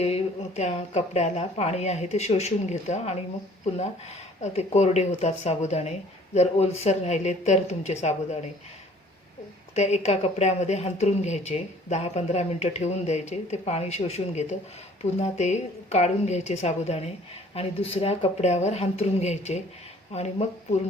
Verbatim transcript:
ते त्या कपड्याला पाणी आहे ते शोषून घेतं आणि मग पुन्हा ते कोरडे होतात साबुदाणे. जर ओलसर राहिले तर तुमचे साबुदाणे त्या एका कपड्यामध्ये हंतरून घ्यायचे, दहा पंधरा मिनटं ठेवून द्यायचे. ते पाणी शोषून घेतं. पुन्हा ते काढून घ्यायचे साबुदाणे आणि दुसऱ्या कपड्यावर हंतरून घ्यायचे आणि मग पूर्ण